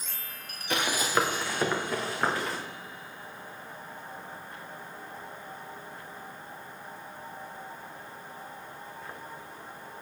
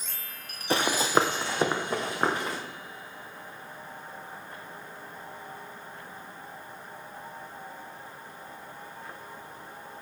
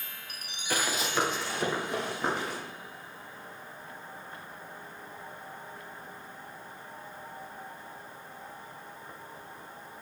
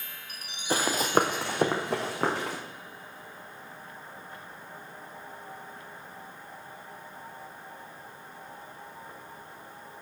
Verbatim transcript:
(no speech)